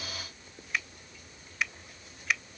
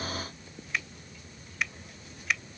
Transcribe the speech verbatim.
(no speech)